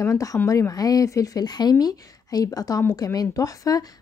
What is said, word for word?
كمان تحمري معاه فلفل حامي هيبقى طعمه كمان تحفة.